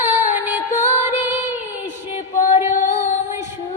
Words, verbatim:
করিস পরম